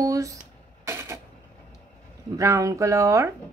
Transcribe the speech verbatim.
brown colour,